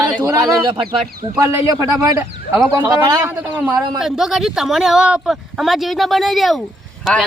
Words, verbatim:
ફટફટ ઉપર લઈ લો ફટાફટ. હવે કોમ કરવા તો તમે મારો ધંધો કરી તમને હવે અમાર જેવી રીતના બનાવી દેવું.